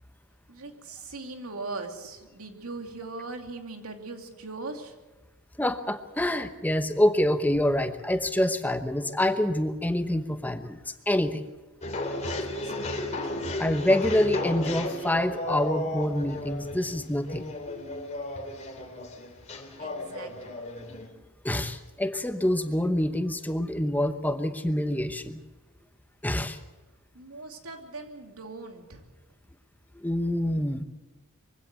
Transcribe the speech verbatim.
Rick's scene was. Did you hear him introduce Josh? Yes, okay, okay, you're right. It's just five minutes. I can do anything for five minutes. Anything. I regularly endure five hour board meetings. This is nothing. Exactly. In Except those board meetings don't involve public humiliation. most of them don't.